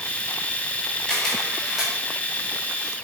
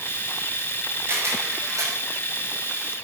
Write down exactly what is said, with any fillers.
(no speech)